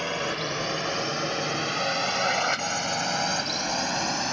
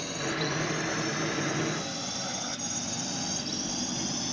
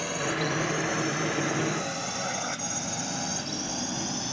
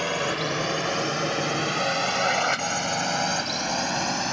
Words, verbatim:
(no speech)